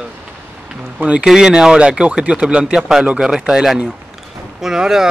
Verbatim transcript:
Bueno, ¿y qué viene ahora? ¿Qué objetivos te planteás para lo que resta del año? Bueno, ahora